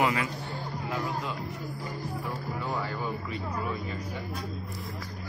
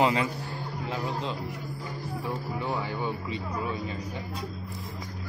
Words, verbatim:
Lalu tu, tu kulo ayo grip kulo ingat.